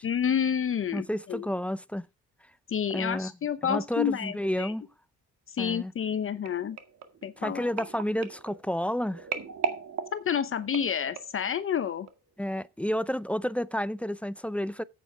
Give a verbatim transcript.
Não Hum, sei se tu sei. gosta. Sim, eu acho que eu É um gosto do ator Mads. veião. Sim, É. sim, aham. Sei Sabe qual que ele é da é. família dos Coppola? Sabe que eu não sabia? Sério? É, e outra, outro detalhe interessante sobre ele foi